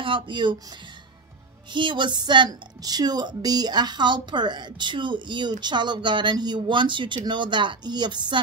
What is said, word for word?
help you. He was sent to be a helper to you, child of God, and he wants you to know that he has sent